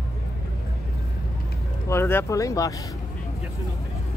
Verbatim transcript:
A loja dela é lá embaixo.